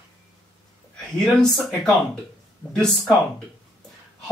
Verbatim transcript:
Hiran's account, discount.